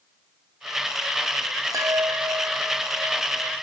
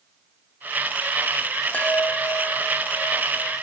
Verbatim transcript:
(no speech)